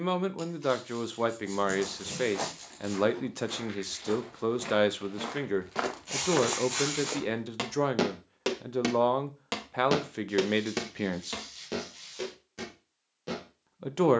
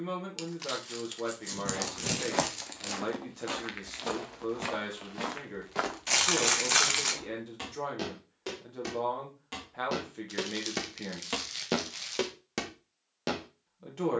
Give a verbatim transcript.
The moment when the doctor was wiping Marius' face and lightly touching his still closed eyes with his finger, the door opened at the end of the drawing room, and a long, pallid figure made its appearance. A door